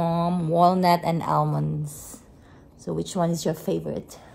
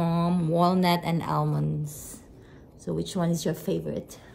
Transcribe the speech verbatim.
Um, walnut and almonds. So which one is your favorite?